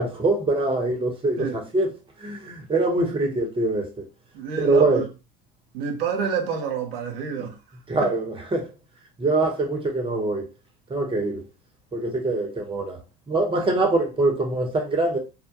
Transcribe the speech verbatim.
la sombra y los, los asientos. Era muy friki el tío este. Pero no, bueno. Mi padre le pasa algo parecido. Claro. Yo hace mucho que no voy. Tengo que ir. Porque sí que, que mola. Más que nada, por, por como es tan grande.